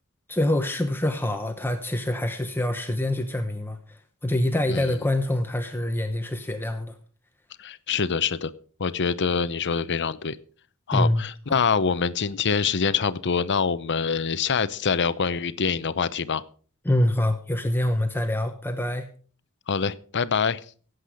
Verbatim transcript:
最后是不是好，它其实还是需要时间去证明嘛。我觉得一代一代的嗯。观众，他是眼睛是雪亮的。是的，是的，我觉得你说的非常对。好，嗯，那我们今天时间差不多，那我们下一次再聊关于电影的话题吧。嗯，好，有时间我们再聊，拜拜。好嘞，拜拜。